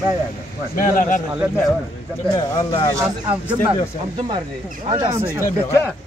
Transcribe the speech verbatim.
ما لا غير الله الله عبد المرضي هذا صحيح